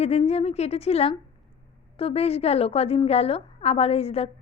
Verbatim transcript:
সেদিন যে আমি কেটেছিলাম তো বেশ গেল, কদিন গেল, আবার এই যে দেখ